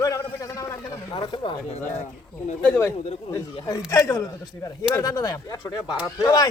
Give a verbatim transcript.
এই যে ভাই এই যে হলো দশ টাকা এবার দাম দাও একশো টাকা বাড়া